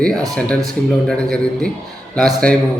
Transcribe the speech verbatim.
ఆ సెంట్రల్ స్కీమ్లో ఉండడం జరిగింది. Last time